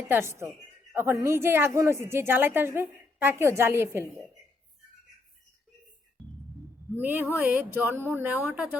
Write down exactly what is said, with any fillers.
জ্বালাইতে আসতো, এখন নিজেই আগুন হয়েছে, যে জ্বালাইতে আসবে তাকেও জ্বালিয়ে ফেলবে। মেয়ে হয়ে জন্ম নেওয়াটা